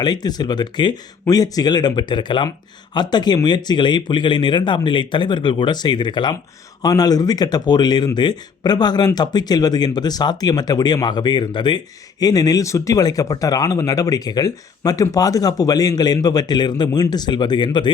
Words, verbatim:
அழைத்து செல்வதற்கு முயற்சிகள் இடம்பெற்றிருக்கலாம். அத்தகைய முயற்சிகளை புலிகளின் இரண்டாம் நிலை தலைவர்கள் கூட செய்திருக்கலாம். ஆனால் இறுதிக்கட்ட போரில் இருந்து பிரபாகரன் தப்பிச் செல்வது என்பது சாத்தியமற்ற விடயமாகவே இருந்தது. ஏனெனில் சுற்றி வளைக்கப்பட்ட இராணுவ நடவடிக்கைகள் மற்றும் பாதுகாப்பு வலயங்கள் என்பவற்றிலிருந்து மீண்டு செல்வது என்பது